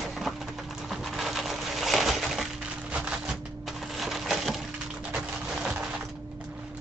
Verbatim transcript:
(no speech)